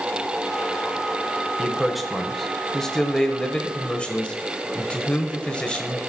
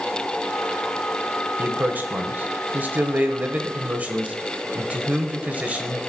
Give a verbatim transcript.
The approach smiled. He was still lay livid and motionless, and to whom the physician